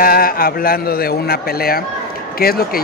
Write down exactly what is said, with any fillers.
Hablando de una pelea, ¿qué es lo que